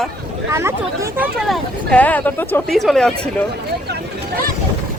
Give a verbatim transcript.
হ্যাঁ তোর তো চটেই চলে যাচ্ছিল।